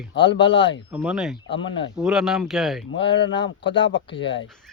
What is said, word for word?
हाल भला है। अमन है। अमन है। पूरा नाम क्या है? मेरा नाम खुदा बख्श है।